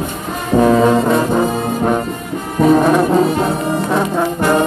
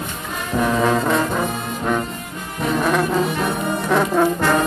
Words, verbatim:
(no speech)